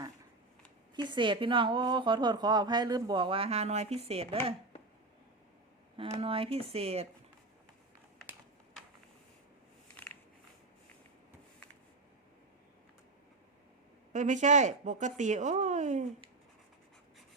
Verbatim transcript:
พิเศษพี่น้องโอ้ขอโทษขออภัยลืมบอกว่าฮานอยพิเศษเด้อฮานอยพิเศษเอ้ยไม่ใช่ปกติโอ้ย